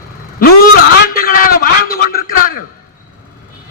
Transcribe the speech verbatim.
நூறு ஆண்டுகளாக வாழ்ந்து கொண்டிருக்கிறார்கள்.